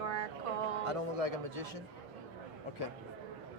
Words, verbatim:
Oracle. I don't look like a magician? Okay.